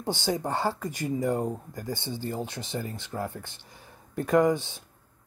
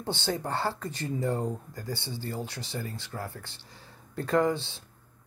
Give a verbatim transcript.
People say, but how could you know that this is the ultra settings graphics? Because